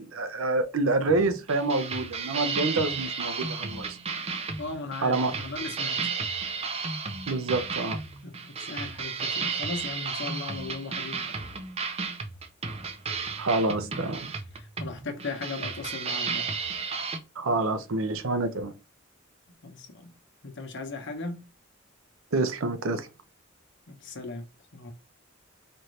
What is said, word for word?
آه، الاريز فهي موجوده، انما البوينترز مش موجوده في الفويس. اه ما انا على عارف، ما ما ده اللي سمعته. بالظبط اه. بتسأل حاجات كتير. خلاص يا عم ان شاء الله على الله حبيبي. خلاص تمام. ولو احتجت اي حاجه ابقى اتصل معاك. خلاص ماشي، وانا كمان. خلاص انت مش عايز اي حاجه؟ تسلم تسلم. سلام.